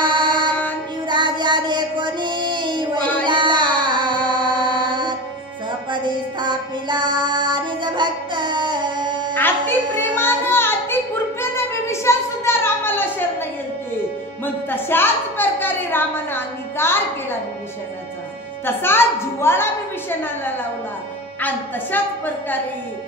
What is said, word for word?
युवराजा देखो नी वैला सपदी स्थापिला निज भक्त अति प्रेमानं अति कृपेनं विभीषण सुद्धा रामाला शरण गेलते मग तशाच प्रकारे रामानं अंगीकार केला विभीषणाचा तसाच जिव्हाळा विभीषणाला लावला आणि तशाच प्रकारे